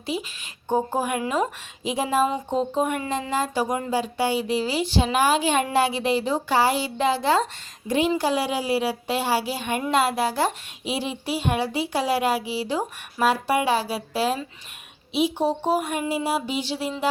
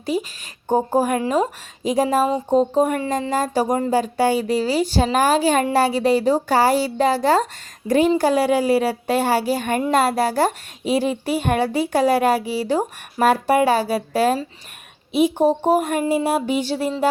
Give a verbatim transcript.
Cocoa ಹಣ್ಣು. ಈಗ ನಾವು ಕೋಕೋ ಹಣ್ಣನ್ನು ತೊಗೊಂಡು ಬರ್ತಾ ಇದ್ದೀವಿ. ಚೆನ್ನಾಗಿ ಹಣ್ಣಾಗಿದೆ. ಇದು ಕಾಯಿ ಇದ್ದಾಗ ಗ್ರೀನ್ ಕಲರಲ್ಲಿರುತ್ತೆ, ಹಾಗೆ ಹಣ್ಣಾದಾಗ ಈ ರೀತಿ ಹಳದಿ ಕಲರ್ ಆಗಿ ಇದು ಮಾರ್ಪಾಡಾಗತ್ತೆ. ಈ ಕೋಕೋ ಹಣ್ಣಿನ ಬೀಜದಿಂದ